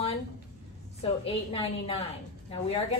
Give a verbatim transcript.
So eight ninety-nine. Now we are going to